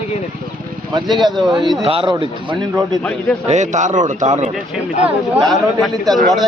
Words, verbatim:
ಮೊದಲಿಗೆ ಅದು tar road ಇತ್ತು, ಮಣ್ಣಿನ ರೋಡ್ ಇತ್ತು. ಏ tar road tar road tar road ಎಲ್ಲಿತ್ತು ಅದು